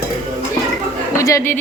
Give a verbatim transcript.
પૂજા દીદી